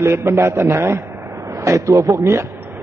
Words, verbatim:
เลสบรรดาตัณหาไอตัวพวกนี้